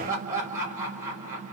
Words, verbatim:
(no speech)